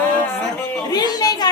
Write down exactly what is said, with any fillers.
reel नाही